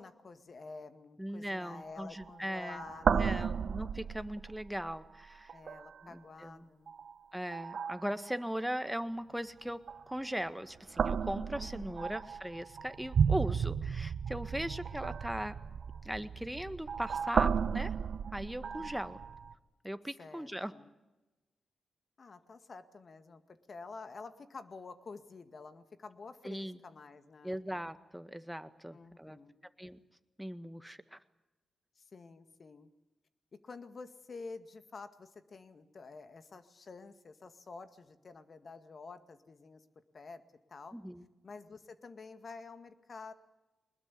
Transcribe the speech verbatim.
Na cozi eh, cozinhar Não, ela e conge é, congelar, né. não, não fica muito legal. É, ela fica Então aguada. é, agora a cenoura é uma coisa que eu congelo, tipo assim, eu compro a cenoura fresca e uso. Se eu vejo que ela tá ali querendo passar, né, aí eu congelo. Aí eu pico e congelo. Certo. Ah, tá certo mesmo, porque ela ela fica boa cozida, ela não fica boa Sim, fresca mais, né. exato, exato. Ela Uhum. fica meio meio murcha. Sim, sim. E quando você, de fato, você tem então, eh, essa chance, essa sorte de ter, na verdade, hortas, vizinhos por perto e tal, Uhum. mas você também vai ao mercado